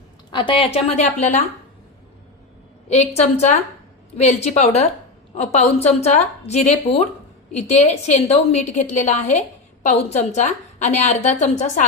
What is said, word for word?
आता याच्यामध्ये आपल्याला एक चमचा वेलची पावडर, पाऊण चमचा जिरेपूड, इथे सेंधव मीठ घेतलेला आहे पाऊण चमचा आणि अर्धा चमचा